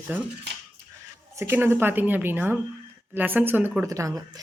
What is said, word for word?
Second வந்து பார்த்திங்க அப்படின்னா லெசன்ஸ் வந்து கொடுத்துட்டாங்க.